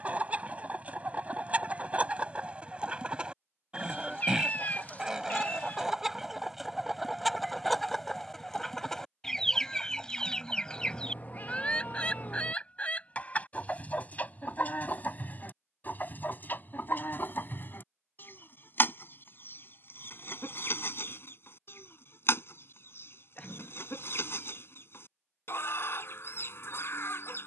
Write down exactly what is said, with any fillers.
(no speech)